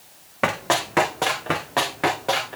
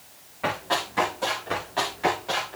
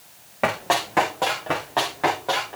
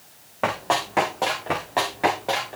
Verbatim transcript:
(no speech)